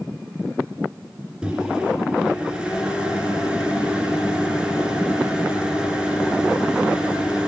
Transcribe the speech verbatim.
(no speech)